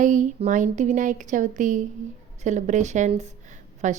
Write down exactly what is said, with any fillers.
hi, మా ఇంటి Vinayaka Chavithi celebrations first